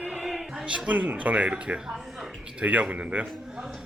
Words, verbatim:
십 분 전에 이렇게 대기하고 있는데요.